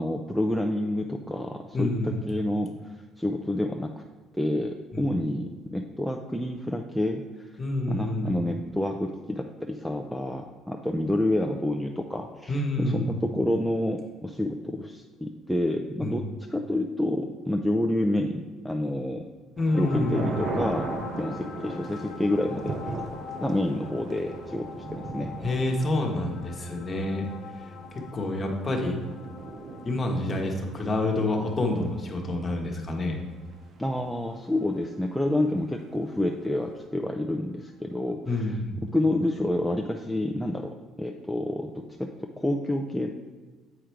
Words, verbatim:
のプログラミングとか、うんうん。そういった系の仕事ではなくて、うん。主にネットワークインフラ系うんうんうかな。あのネッん。トワーク機器だったりサーバー、あとミドルウェアの導入とか、うんうんうそんなとん。ころのお仕事をしていて、まあ、どっうん。ちかというと、まあ、上流メイン、あの、うんうんう要件定義とん。か、基本設計、詳細設計ぐらいまでがメインの方で仕事してますね。へえ、そうなんですね。結構やっぱり今の時代ですとクラウドがほとんどの仕事になるんですかね。ああ、そうですね。クラウド案件も結構増えてはきてはいるんですけど、うん。僕の部署はわりかし、なんだろう、えっと、どっちかというと公共系